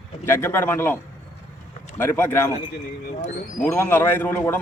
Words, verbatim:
జగ్గంపేట మండలం మరిపా గ్రామం మూడు వందల అరవై ఐదు రోజులు కూడా